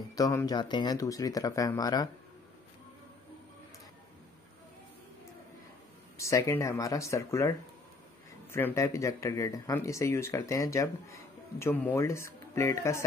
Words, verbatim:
तो हम जाते हैं, दूसरी तरफ है हमारा सेकंड है हमारा circular frame type ejector grid. हम इसे यूज करते हैं जब जो मोल्ड प्लेट का